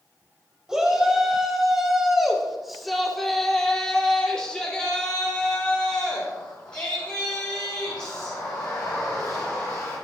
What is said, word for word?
(no speech)